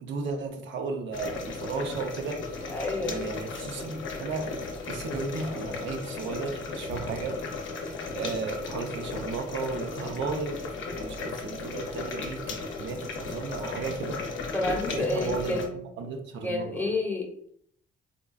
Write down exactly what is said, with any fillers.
دودة ده تتحول آه، لفراشة وكده. أيا يعني، خصوصا أنا لسه برضه أنا عيل صغير مش فاهم حاجة. آه، عندي شرنقة وطبايب ومش عارف الدودة بتعمل إيه، إن هي تتحضر أو حاجة كده. طب عندي لقيتها سؤال بايظة كان. وعملت كان شرنقة. ايه